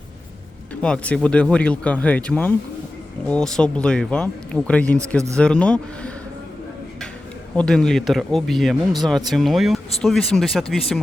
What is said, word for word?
В акції буде горілка Гетьман, особлива, українське зерно, один літр об'ємом за ціною сто вісімдесят вісім